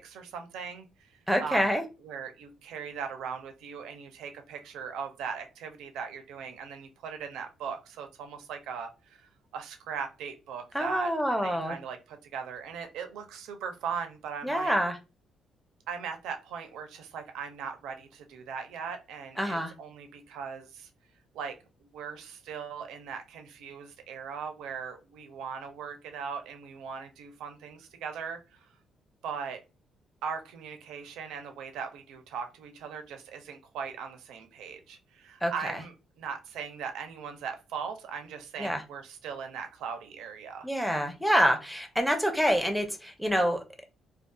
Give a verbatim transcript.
or something, um, Okay. where you carry that around with you and you take a picture of that activity that you're doing and then you put it in that book. So it's almost like a a scrap date book that that you Oh. kinda, like, put together, and it it looks super fun, but I'm like Yeah. I'm at that point where it's just like, I'm not ready to do that yet, and it's Uh-huh. only because, like, we're still in that confused era where we wanna work it out and we wanna do fun things together, but our communication and the way that we do talk to each other just isn't quite on the same page. Okay. I'm not saying that anyone's at fault, I'm just saying Yeah. we're still in that cloudy area. Yeah, yeah, and that's okay, and it's you know